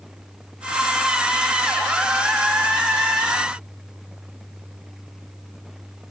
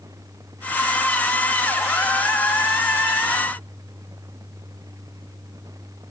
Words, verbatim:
(no speech)